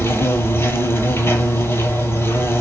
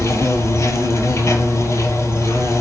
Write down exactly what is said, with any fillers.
(no speech)